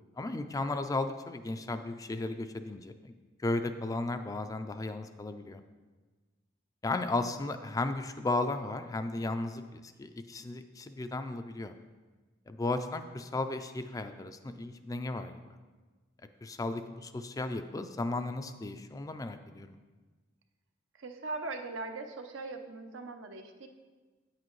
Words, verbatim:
Ama imkânlar azaldıkça ve gençler büyük şehirlere göç edince, e, köyde kalanlar bazen daha yalnız kalabiliyor. Yani, aslında hem güçlü bağlar var hem de yalnızlık riski. İkisi de ikisi birden olabiliyor. Ya, bu açıdan kırsal ve şehir hayatı arasında ilginç bir denge var gibi. Ya, kırsaldaki bu sosyal yapı zamanla nasıl değişiyor onu da merak ediyorum. Kırsal bölgelerde sosyal yapının zamanla değiştiği